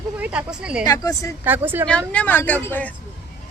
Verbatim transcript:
Pokoknya takos nile. Takos takos lang. Nyam nyam agak.